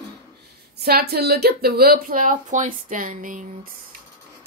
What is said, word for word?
Time to look at the real playoff point standings.